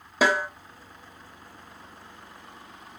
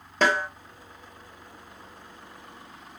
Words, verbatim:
(no speech)